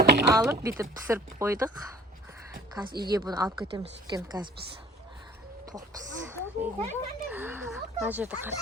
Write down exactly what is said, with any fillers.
алып бүйтіп пісіріп қойдық. Қазір үйге бұны алып кетеміз екен. Қазір біз тоқпыз. Мына жерде